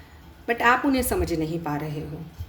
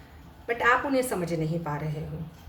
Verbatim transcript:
But आप उन्हें समझ नहीं पा रहे हो।